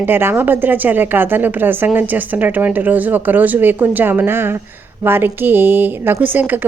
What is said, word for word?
అంటే రామభద్రాచార్య కథలు ప్రసంగం చేస్తున్నటువంటి రోజు ఒకరోజు వేకుంజామున వారికి లఘుశంఖకి